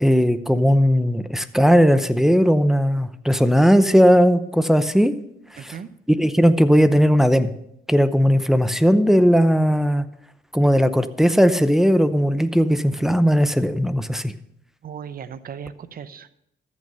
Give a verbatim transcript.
eh, como un escáner al cerebro, una resonancia, cosas así, Ujú. y le dijeron que podía tener una D E M, que era como una inflamación de la, como de la corteza del cerebro, como un líquido que se inflama en el cerebro, una cosa así. Uy, ya nunca había escuchado eso.